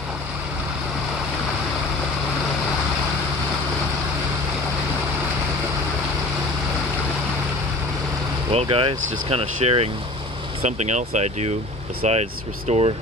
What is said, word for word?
Well guys, just kind of sharing something else I do besides restore